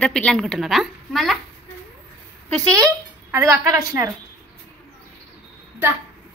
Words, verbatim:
పిల్ల అనుకుంటున్నారా మళ్ళా ఖుషి అది అక్కలు వచ్చినారు దా